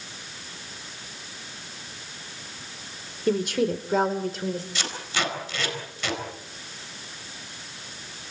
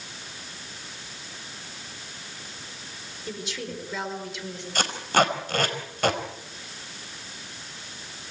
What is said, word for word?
He retreated, growling between his teeth.